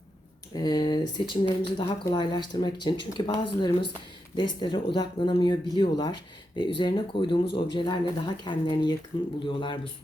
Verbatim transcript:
Ee, seçimlerimizi daha kolaylaştırmak için. Çünkü bazılarımız destere odaklanamıyor biliyorlar ve üzerine koyduğumuz objelerle daha kendilerine yakın buluyorlar bu